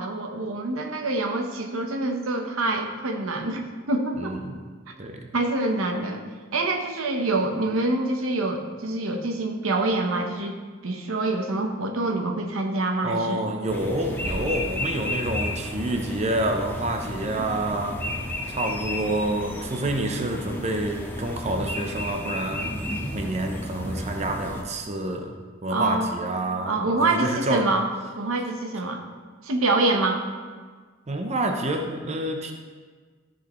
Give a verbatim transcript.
我我们的那个仰卧起坐真的是做太困难了，嗯，对。还是很难的。哎，那就是有你们就是有就是有进行表演吗？就是比如说有什么活动你们会参加吗？还是哦，有有，我们有那种体育节啊、文化节啊，差不多，除非你是准备中考的学生啊，不然每年你可能会参加两次文化节哦啊，啊，文化节是什就是叫么？文化节是什么？是表演吗？文化节，呃，体